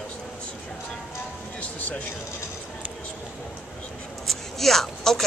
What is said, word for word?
Yeah, okay.